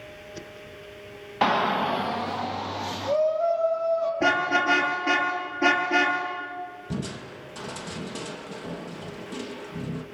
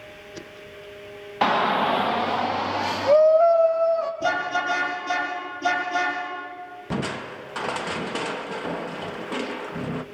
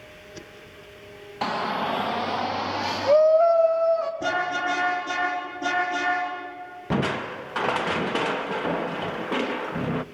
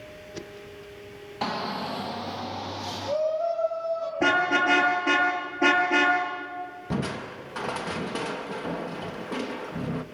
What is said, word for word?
(no speech)